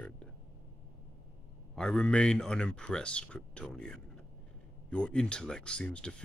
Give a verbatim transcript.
I remain unimpressed, Kryptonian. Your intellect seems to